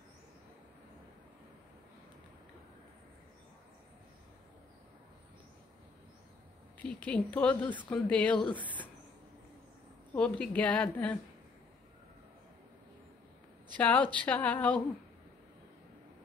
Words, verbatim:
Fiquem todos com Deus. Obrigada. Tchau, tchau.